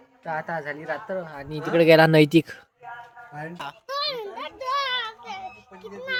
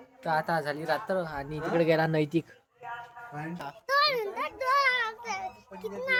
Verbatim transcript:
तर आता झाली रात्र आणि तिकडे गेला नैतिक. कितना